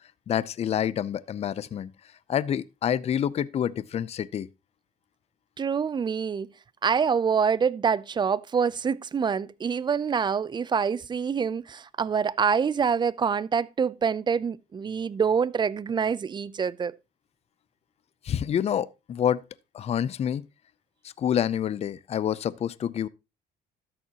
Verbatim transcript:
That's elite em- embarrassment. I'd, re- I'd relocate to a different city. True me. I avoided that shop for six months. Even now, if I see him, our eyes have a contact to pretend we don't recognize each other. You know what haunts me? School annual day. I was supposed to give